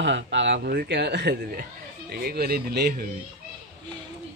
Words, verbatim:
পাকা মুড়ি কে করে দিলেই হবে।